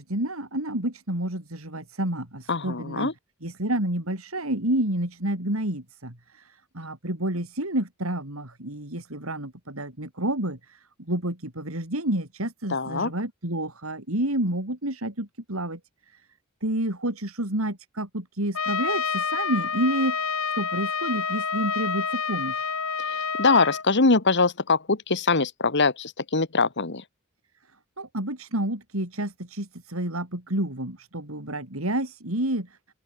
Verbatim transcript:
повреждена, она обычно может заживать сама, особенно Ага. если рана небольшая и не начинает гноиться. А при более сильных травмах и если в рану попадают микробы, глубокие повреждения часто Так. заживают плохо и могут мешать утке плавать. Ты хочешь узнать, как утки справляются сами или что происходит, если им требуется помощь? Да, расскажи мне, пожалуйста, как утки сами справляются с такими травмами. Ну, обычно утки часто чистят свои лапы клювом, чтобы убрать грязь и